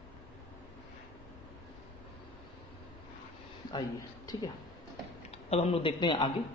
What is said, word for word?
आइए, ठीक है। अब हम लोग देखते हैं आगे।